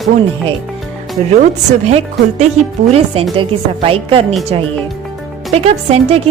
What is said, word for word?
पुण्य है। रोज सुबह खुलते ही पूरे सेंटर की सफाई करनी चाहिए। पिकअप सेंटर की